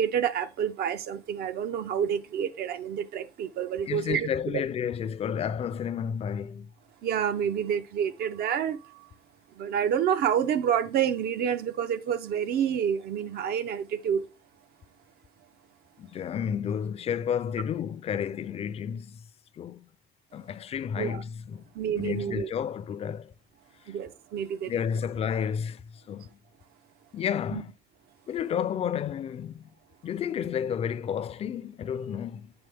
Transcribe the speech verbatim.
created an apple pie something. I don't know how they created. I mean, they tricked people, but it It's, was it's really actually a dish. It's called apple cinnamon pie. yeah. Maybe they created that, but I don't know how they brought the ingredients because it was very. I mean, high in altitude. The- I mean, those Sherpas, they do carry the ingredients to um, extreme Yeah, heights. So, I mean, maybe it's their maybe job to do that. yes, maybe they They are do. the suppliers. So, yeah. When you talk about, I mean, do you think it's like a very costly? I don't know.